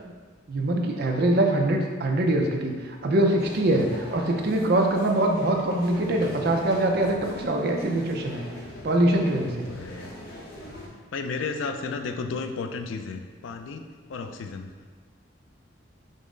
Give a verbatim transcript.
Human की average life hundred hundred years की थी, अभी वो सिक्सटी है और सिक्सटी में क्रॉस करना बहुत बहुत कॉम्प्लिकेटेड है। पचास के आते आते कब हो गया, ऐसी सिचुएशन है पॉल्यूशन की वजह से। भाई मेरे हिसाब से ना देखो, दो इंपॉर्टेंट चीज़ें, पानी और ऑक्सीजन।